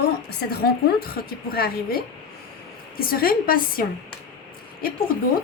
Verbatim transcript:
cette rencontre qui pourrait arriver, qui serait une passion. Et pour d'autres,